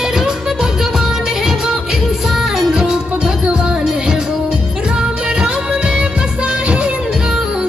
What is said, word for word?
रूप भगवान है वो, इंसान रूप भगवान है वो, राम राम में बसा है हिंदू।